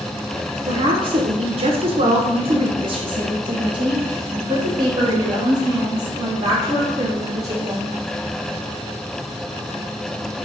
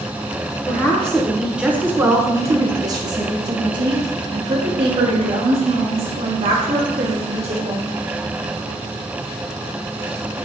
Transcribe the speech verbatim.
Perhaps it would be just as well for me to leave, she said with dignity, and put the paper into Ellen's hands, going back to her crib at the table.